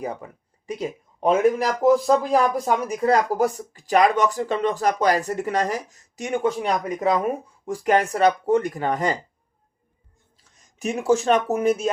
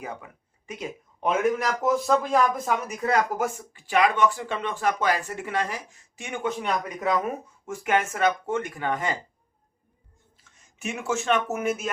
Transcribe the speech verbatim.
विज्ञापन, ठीक है। ऑलरेडी मैंने आपको सब यहाँ पे सामने दिख रहा है, आपको बस चार बॉक्स में कमेंट बॉक्स में आपको आंसर लिखना है। तीन क्वेश्चन यहाँ पे लिख रहा हूँ, उसके आंसर आपको लिखना है। तीन क्वेश्चन आपको उन्होंने दिया